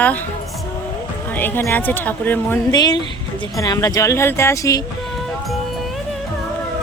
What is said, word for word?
আর এখানে আছে ঠাকুরের মন্দির যেখানে আমরা জল ঢালতে আসি।